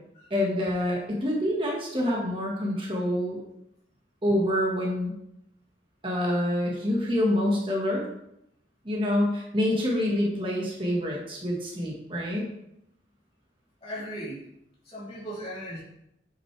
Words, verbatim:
And uh, it would be nice to have more control over when uh, you feel most alert. You know, nature really plays favorites with sleep, right? I agree. Some people's energy